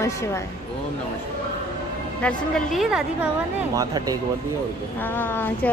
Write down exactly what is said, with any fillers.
शिवाय। ओम नमः शिवाय। दर्शन कर लिए दादी बाबा ने, माथा टेकवा दिया और हाँ।